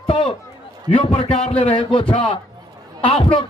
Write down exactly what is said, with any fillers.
तो यो प्रकारले रहेको छ। आफ्नो